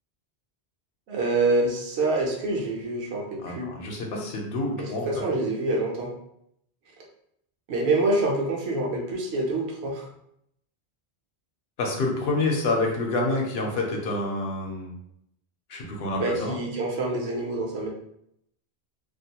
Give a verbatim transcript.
Heu, ça, est-ce que je l'ai vu? Je me rappelle plus. Alors, je sais pas si c'est deux ou Parce que de toute trois façon, je les ai vus il y a longtemps. Mais même moi, je suis un peu confus, je me rappelle plus s'il y a deux ou trois. parce que le premier c'est avec le gamin qui, en fait, est un je sais plus comment on Bah, appelle ça. qui qui enferme des animaux dans sa maison.